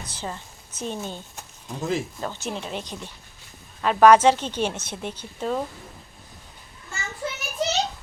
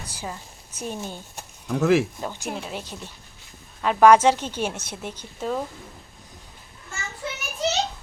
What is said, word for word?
আচ্ছা চিনি আম খাবি দাও চিনিটা রেখে দি আর বাজার কি কি এনেছে দেখি তো